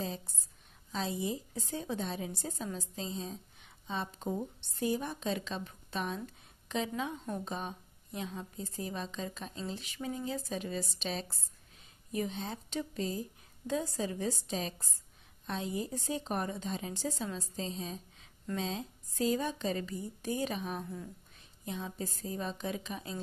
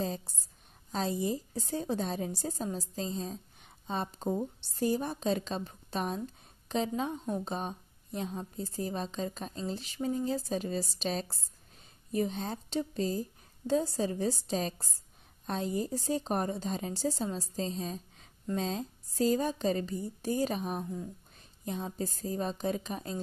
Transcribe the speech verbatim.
Tax. आइए इसे उदाहरण से समझते हैं। आपको सेवा कर का भुगतान करना होगा। यहाँ पे सेवा कर का इंग्लिश मीनिंग है service tax. You have to पे द सर्विस टैक्स। आइए इसे एक और उदाहरण से समझते हैं। मैं सेवा कर भी दे रहा हूँ। यहाँ पे सेवा कर का